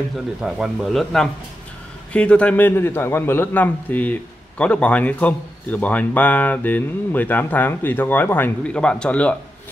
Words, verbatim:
cho điện thoại OnePlus năm. Khi tôi thay main cho điện thoại OnePlus năm thì có được bảo hành hay không? Thì được bảo hành ba đến mười tám tháng tùy theo gói bảo hành quý vị các bạn chọn lựa.